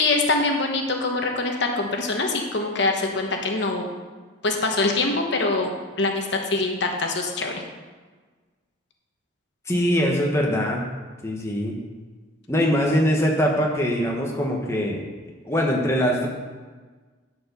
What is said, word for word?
Sí, es también bonito como reconectar con personas y como que darse cuenta que no, pues pasó el tiempo, pero la amistad sigue intacta, eso es chévere. Sí, eso es verdad. Sí, sí. No, y más en esa etapa que digamos como que, bueno, entre las